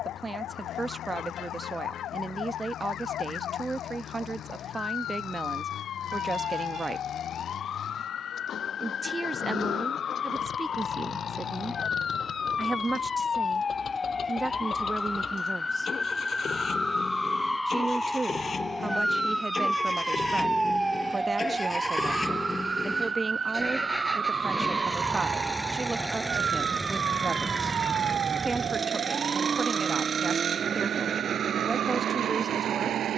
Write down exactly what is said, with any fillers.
The plants had first sprouted through the soil, and in these late August days, two or three hundreds of fine big melons were just getting ripe. "In tears, Emily, I would speak with you," said he. "I have much to say. Conduct me to where we may converse." She knew, too, how much he had been her mother's friend. For that she also loved him, and for being honored with the friendship of her father, she looked up at him with reverence. Cranford took it, and putting it up, asked carefully, "What goes to lose is worth?"